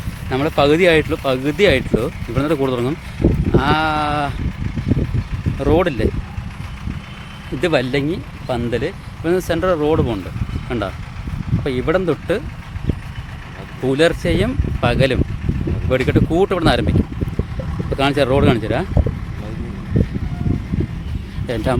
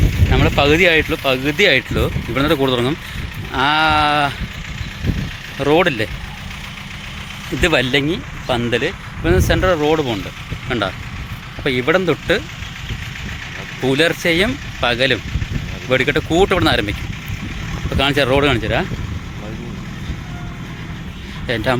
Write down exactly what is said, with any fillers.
നമ്മൾ പകുതി ആയിട്ടുള്ളൂ പകുതി ആയിട്ടുള്ളൂ ഇവിടെ നിന്നൊക്കെ കൂടെ തുടങ്ങും. ആ റോഡില്ലേ, ഇത് വല്ലങ്ങി പന്തൽ, ഇവിടെ നിന്ന് സെൻട്രൽ റോഡ് പോകുന്നുണ്ട് കണ്ടോ. അപ്പോൾ ഇവിടം തൊട്ട് പുലർച്ചെയും പകലും വെടിക്കെട്ട് കൂട്ട് ഇവിടെ നിന്ന് ആരംഭിക്കും. അപ്പോൾ കാണിച്ചാൽ റോഡ് കാണിച്ചു തരാം. എൻ്റെ